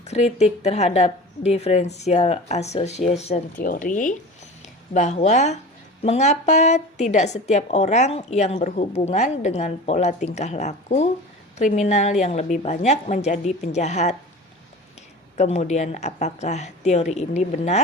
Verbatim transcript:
kritik terhadap differential association theory, bahwa mengapa tidak setiap orang yang berhubungan dengan pola tingkah laku kriminal yang lebih banyak menjadi penjahat. Kemudian apakah teori ini benar